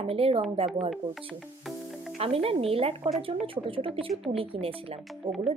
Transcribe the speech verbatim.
ক্যামেলের রং ব্যবহার করছি। আমি না নেল আর্ট করার জন্য ছোট ছোট কিছু তুলি কিনেছিলাম, ওগুলো